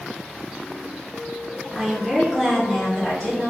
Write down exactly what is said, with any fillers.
I am very glad now that I did not